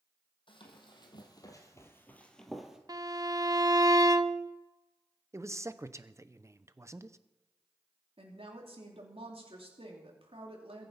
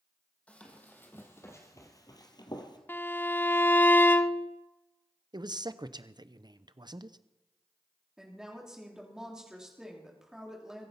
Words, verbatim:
It was secretary that you named, wasn't it? And now it seemed a monstrous thing that proud Atlantis